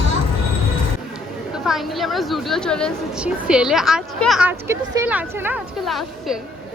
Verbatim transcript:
তো ফাইনালি আমরা জুডিও চলে এসেছি সেলে। আজকে আজকে তো সেল আছে না, আজকে লাস্ট সেল।